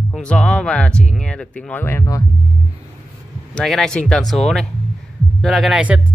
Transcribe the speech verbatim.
không rõ và chỉ nghe được tiếng nói của em thôi. Đây cái này chỉnh tần số này, tức là cái này sẽ